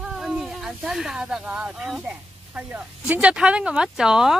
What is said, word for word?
언니 안 탄다 하다가 탄대. 타요. 진짜 타는 거 맞죠?